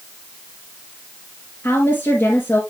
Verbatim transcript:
How Mister Denisov